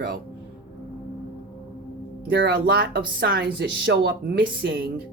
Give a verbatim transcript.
There are a lot of signs that show up missing